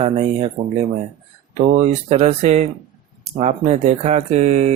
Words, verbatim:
नहीं है कुंडली में। तो इस तरह से आपने देखा कि